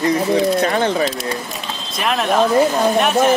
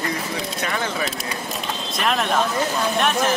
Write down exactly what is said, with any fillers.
channel channel